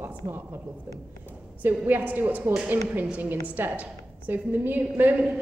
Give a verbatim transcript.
our smart model of them. So we have to do what's called imprinting instead. So from the moment